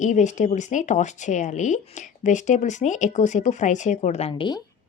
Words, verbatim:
ఈ వెజిటేబుల్స్ని టాస్ చేయాలి. వెజిటేబుల్స్ని ఎక్కువసేపు ఫ్రై చేయకూడదండి.